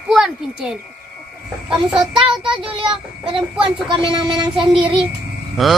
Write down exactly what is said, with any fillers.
Puan Vincent. Kamu so tahu toh Julio, perempuan suka menang-menang sendiri. Huh?